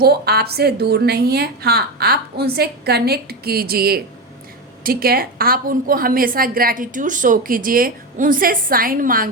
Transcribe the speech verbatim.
वो आपसे दूर नहीं है। हाँ, आप उनसे कनेक्ट कीजिए, ठीक है। आप उनको हमेशा ग्रैटिट्यूड शो कीजिए, उनसे साइन मांग